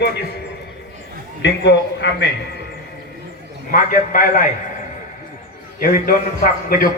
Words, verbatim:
boo gis di nga ko xàmmee Maguette Baye Laye yow it doon sàkk nga jóg